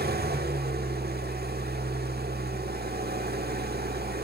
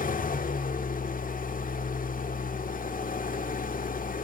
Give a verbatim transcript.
(no speech)